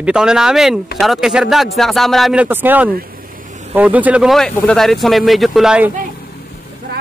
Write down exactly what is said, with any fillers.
Bitaw na namin. Shoutout kay Sir Dags, nakasama namin nagtos ngayon. O, dun sila gumawa. Pupunta tayo dito sa may medyo tulay.